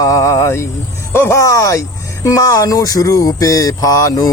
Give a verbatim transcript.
ও ভাই মানুষ রূপে ফানু